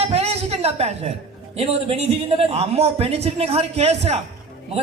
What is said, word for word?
පෙනී සිටින්න බෑ සර්. ඒ මොකද පෙනී සිටින්න බැරි? අම්මෝ පෙනී සිටින එක හරි කේස් එකක්.